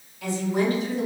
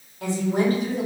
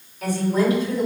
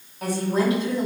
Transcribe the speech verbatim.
As he went through the